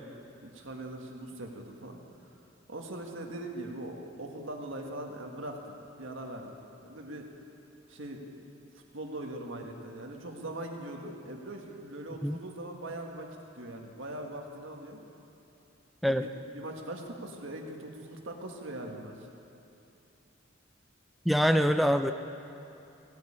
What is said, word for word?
çıkamıyorduk, şimdi burs yapıyorduk falan. O sonra işte dediğim gibi bu okuldan dolayı falan yani bıraktık, bir ara verdim. Ben de bir şey futbolda oynuyorum ayrıca yani çok zaman gidiyordu. E böyle, böyle oturduğu zaman bayağı bir vakit gidiyor yani. Bayağı bir vaktini alıyor. Evet. Bir maç kaç dakika sürüyor? En kötü otuz kırk dakika sürüyor yani bir maç. Yani öyle abi.